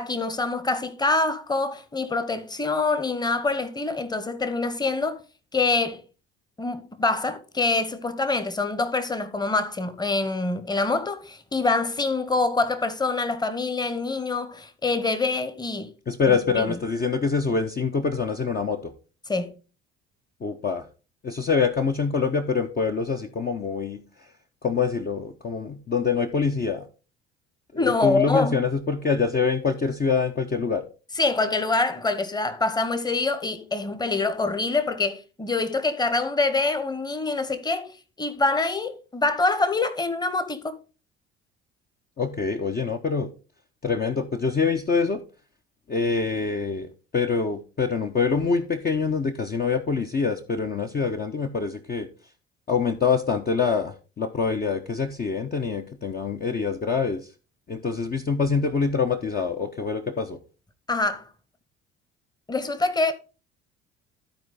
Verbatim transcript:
aquí no usamos casi casco, ni protección, ni nada por el estilo, entonces termina siendo que mm, pasa que supuestamente son dos personas como máximo en, en la moto y van cinco o cuatro personas, la familia, el niño, el bebé y... Espera, espera, me y- estás diciendo que se suben cinco personas en una moto. sí. Upa. Eso se ve acá mucho en Colombia, pero en pueblos así como muy, ¿cómo decirlo? Como donde no hay policía. Eh, Tú lo No. mencionas es porque allá se ve en cualquier ciudad, en cualquier lugar. Sí, en cualquier lugar, cualquier ciudad, pasa muy seguido y es un peligro horrible porque yo he visto que carga un bebé, un niño y no sé qué, y van ahí, va toda la familia en una motico. Ok, oye, no, pero tremendo. Pues yo sí he visto eso, eh, pero, pero en un pueblo muy pequeño en donde casi no había policías, pero en una ciudad grande me parece que aumenta bastante la, la probabilidad de que se accidenten y de que tengan heridas graves. Entonces, ¿viste un paciente politraumatizado o qué fue lo que pasó? Ajá. Resulta que